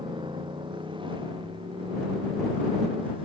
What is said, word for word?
(no speech)